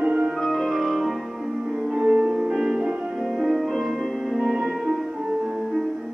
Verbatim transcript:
(no speech)